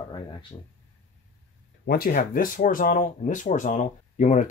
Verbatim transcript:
right, actually. Once you have this horizontal and this horizontal, you want to